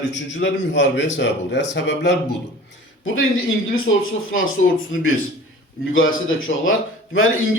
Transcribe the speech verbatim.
üçüncüləri müharibəyə səbəb oldu. Yəni səbəblər budur. Burada indi İngilis ordusu, Fransız ordusunu biz müqayisə edək uşaqlar. Deməli İngilis